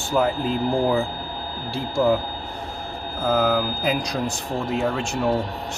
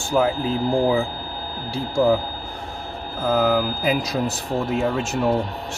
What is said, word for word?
slightly more deeper um, entrance for the original